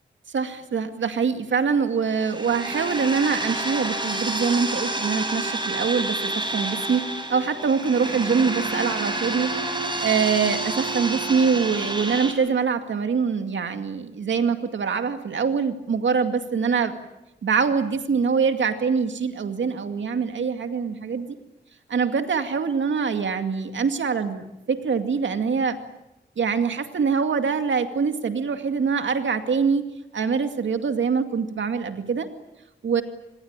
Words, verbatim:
صح، صح، ده حقيقي فعلًا و وهاحاول إن أنا أمشيها بالتدريج زي ما أنت قُلت، إن أنا أتمشى في الأول بس أسخّن جسمي، أو حتى ممكن أروح الgym بس أقلع على طول آآ، أسخّن جسمي و وإن أنا مش لازم ألعب تمارين يعني زي ما كنت بالعبها في الأول، مجرد بس إن أنا باعوّد جسمي إن هو يرجع تاني يشيل أوزان أو يعمل أي حاجة من الحاجات دي. أنا بجد هاحاول إن أنا يعني أمشي على الفكرة دي، لأن هي يعني حاسة إن هو ده اللي هيكون السبيل الوحيد إن أنا أرجع تاني أمارس الرياضة زي ما أنا كنت باعمل قبل كده، و